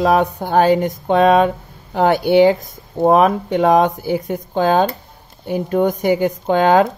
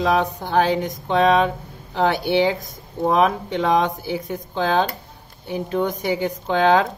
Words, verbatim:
plus আইন square x one plus x square into sec square